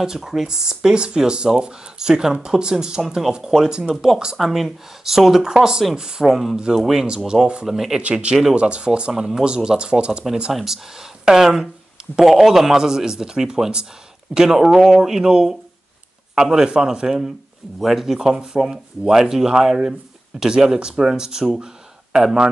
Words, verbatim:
to create space for yourself so you can put in something of quality in the box. I mean, so the crossing from the wings was awful. I mean, Echejele was at fault, Simon Moses was at fault at many times. Um, but all that matters is the three points. Gernot Rohr, you know, I'm not a fan of him. Where did he come from? Why did you hire him? Does he have the experience to uh, manage